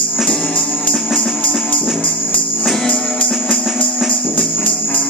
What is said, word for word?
(no speech)